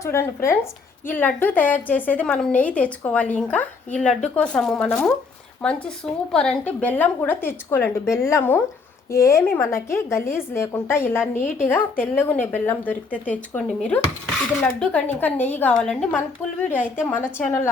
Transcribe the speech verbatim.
చూడండి ఫ్రెండ్స్, ఈ లడ్డు తయారు చేసేది మనం నెయ్యి తెచ్చుకోవాలి. ఇంకా ఈ లడ్డు కోసము మనము మంచి సూపర్ అంటే బెల్లం కూడా తెచ్చుకోవాలండి. బెల్లము ఏమి మనకి గలీజ్ లేకుండా ఇలా నీట్గా తెల్లగునే బెల్లం దొరికితే తెచ్చుకోండి మీరు. ఇది లడ్డు కండి ఇంకా నెయ్యి కావాలండి. మన ఫుల్ వీడియో అయితే మన ఛానల్